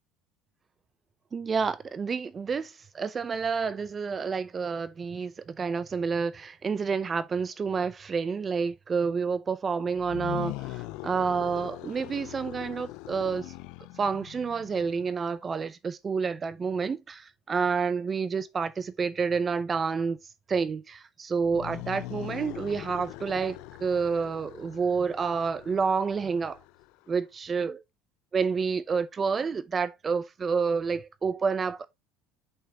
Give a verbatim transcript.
Yeah, the this uh, similar this is uh, like uh, these kind of similar incident happens to my friend. Like uh, we were performing on a uh, maybe some kind of uh, s- function was holding in our college uh, school at that moment, and we just participated in a dance thing. So at that moment we have to like uh, wore a long lehenga, which uh, when we uh, twirl that uh, f- uh, like open up